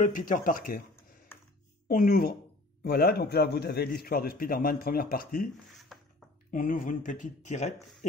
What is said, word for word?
Peter Parker. On ouvre, voilà, donc là vous avez l'histoire de Spider-Man, première partie. On ouvre une petite tirette.